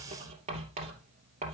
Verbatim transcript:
(no speech)